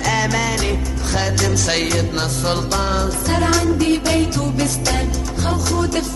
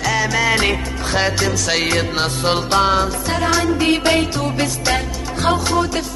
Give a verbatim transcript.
أماني بخاتم سيدنا السلطان. صار عندي بيت وبستان خوخوت